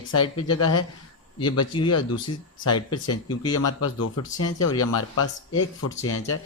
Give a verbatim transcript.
side पे जगह है ये बची हुई है और दूसरी साइड पे छः, क्योंकि ये हमारे पास दो फुट छः इंच है और ये हमारे पास एक फुट छः इंच है,